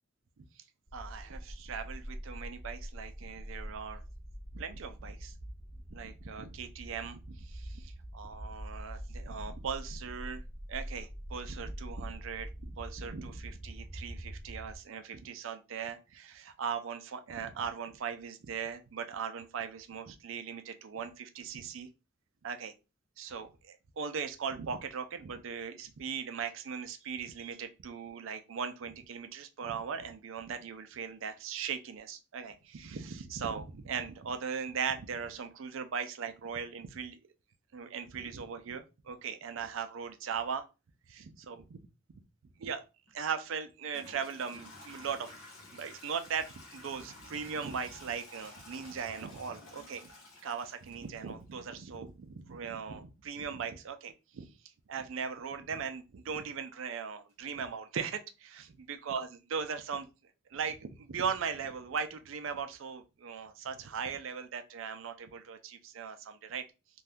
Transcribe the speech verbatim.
Uh, I have traveled with uh, many bikes. Like uh, there are plenty of bikes, like uh, K T M, uh, the- uh, Pulsar. Okay, Pulsar two hundred, Pulsar two fifty, three fifty, uh, fifties are there. R one fi- uh, R one five is there, but R one five is mostly limited to one fifty c c. Okay, so although it's called pocket rocket, but the speed, maximum speed is limited to like one hundred twenty kilometers per hour, and beyond that, you will feel that shakiness. Okay, so and other than that, there are some cruiser bikes like Royal Enfield. uh, Enfield is over here. Okay, and I have rode Java. So yeah, I have felt uh, traveled a um, lot of bikes. Not that those premium bikes like uh, Ninja and all. Okay, Kawasaki Ninja and all. Those are so pre- uh, premium bikes. Okay, I have never rode them and don't even dre- uh, dream about that because those are some like beyond my level. Why to dream about so uh, such higher level that I'm not able to achieve uh, someday, right?